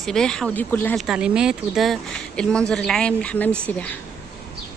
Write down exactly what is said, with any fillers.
سباحه، ودي كلها التعليمات، وده المنظر العام لحمام السباحه.